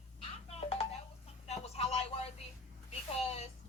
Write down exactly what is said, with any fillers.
I thought that, that was something that was highlight worthy because